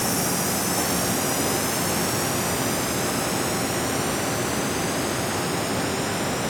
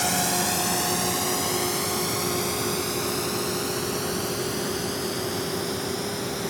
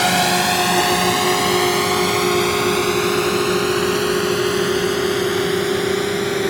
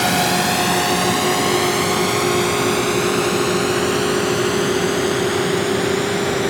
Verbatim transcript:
(no speech)